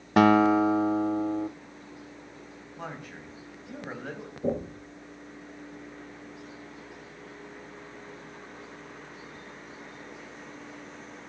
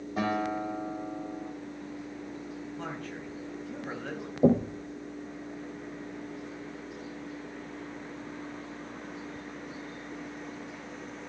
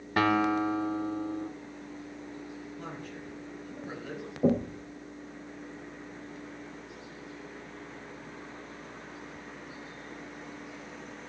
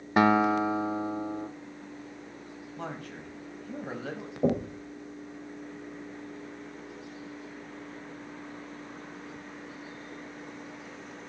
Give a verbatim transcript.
Furniture. Remember this?